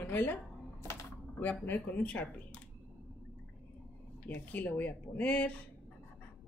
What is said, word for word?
Manuela, voy a poner con un Sharpie. Y aquí lo voy a poner.